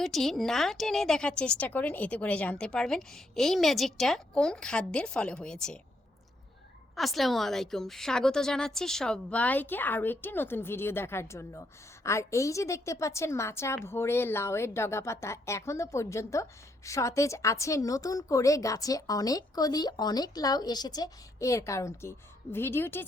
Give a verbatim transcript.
ভিডিওটি না টেনে দেখার চেষ্টা করেন, এতে করে জানতে পারবেন এই ম্যাজিকটা কোন খাদ্যের ফলে হয়েছে। আসসালামু আলাইকুম, স্বাগত জানাচ্ছি সবাইকে আরও একটি নতুন ভিডিও দেখার জন্য। আর এই যে দেখতে পাচ্ছেন মাচা ভরে লাউয়ের ডগা পাতা এখনও পর্যন্ত সতেজ আছে, নতুন করে গাছে অনেক কলি অনেক লাউ এসেছে। এর কারণ কি? ভিডিওটি